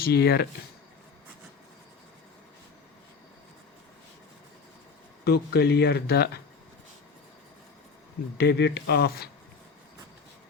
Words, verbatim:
chair to clear the debit of